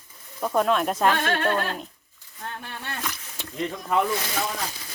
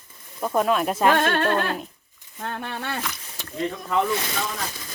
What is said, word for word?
ก็ขอหน่อยก็สามสี่ตัวนั่นนี่มามามาเฮ้ยท้องเท้าลูกเราอ่ะนะ